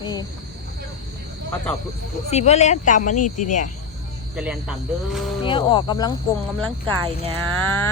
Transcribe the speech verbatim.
นี่เขาเจ้าสีเบอร์เลียนตามมันนี่ทีเนี่ยจะเรียนตามเด้อเนี่ยออกกำลังกงกำลังกายเนี่ย